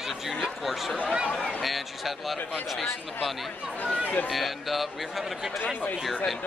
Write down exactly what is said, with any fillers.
She's a junior courser, and she's had a lot of fun chasing the bunny, and uh, we're having a good time up here in